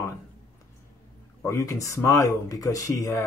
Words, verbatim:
on. Or you can smile because she has